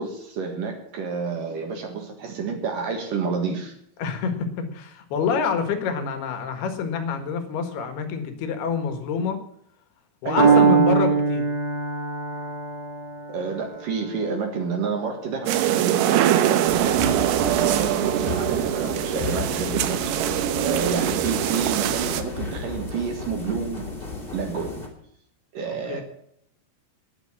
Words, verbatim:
بص هناك آه، يا باشا، بص تحس ان انت عايش في المالديف. والله على فكرة انا انا انا حاسس ان احنا عندنا في مصر اماكن كتير قوي مظلومة واحسن من بره بكتير. آه لا، في في اماكن، ان انا لما رحت دهب مش اماكن جميله. آه يعني في في مكان انت ممكن تخيم فيه اسمه بلو لاجون. آه، اوكي.